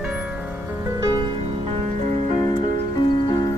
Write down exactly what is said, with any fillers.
(no speech)